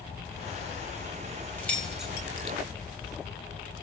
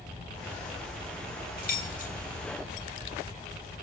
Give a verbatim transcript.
(no speech)